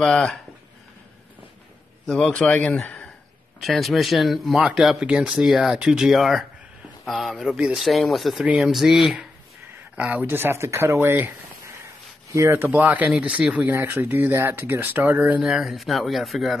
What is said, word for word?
Uh, the Volkswagen transmission mocked up against the uh, two G R. Um, it'll be the same with the three M Z. Uh, we just have to cut away here at the block. I need to see if we can actually do that to get a starter in there. If not, we got to figure out